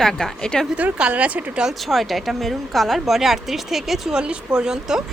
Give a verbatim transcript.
টাকা। এটার ভিতর কালার আছে টোটাল ছয়টা। এটা মেরুন কালার, বডি আটত্রিশ থেকে চুয়াল্লিশ পর্যন্ত